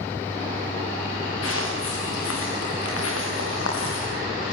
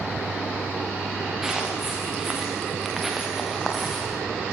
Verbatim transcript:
(no speech)